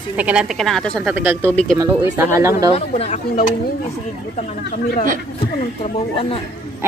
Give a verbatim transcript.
Teka lang, teka lang. Ato sa tatagag tubig. Kaya maluoy. Tahalang daw. Ano ba na akong lawungong. Sige, butang anang kamera. Gusto ko ng trabaho, anak.